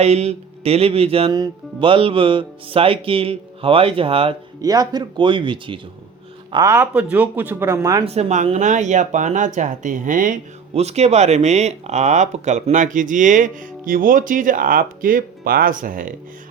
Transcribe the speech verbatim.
Television, bulb, cycle, हवाई जहाज या फिर कोई भी चीज़ हो, आप जो कुछ ब्रह्मांड से मांगना या पाना चाहते हैं उसके बारे में आप कल्पना कीजिए कि वो चीज़ आपके पास है।